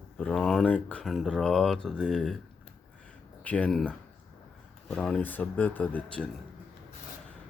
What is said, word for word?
ਪੁਰਾਣੇ ਖੰਡਰਾਤ ਦੇ ਚਿੰਨ੍ਹ, ਪੁਰਾਣੀ ਸੱਭਿਅਤਾ ਦੇ ਚਿੰਨ੍ਹ।